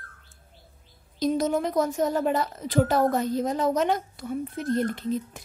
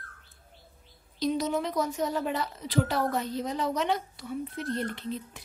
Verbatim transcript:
इन दोनों में कौन से वाला बड़ा छोटा होगा, ये वाला होगा ना, तो हम फिर ये लिखेंगे